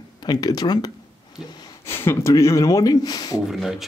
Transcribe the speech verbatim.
and get drunk. Yeah. Three in the morning? Overnight.